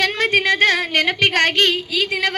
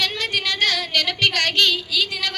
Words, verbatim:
ಜನ್ಮದಿನದ ನೆನಪಿಗಾಗಿ ಈ ದಿನ